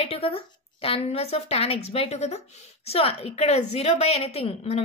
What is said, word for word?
Two కదా, tan inverse of tan x by two కదా. So ఇక్కడ జీరో బై ఎనీథింగ్ మనం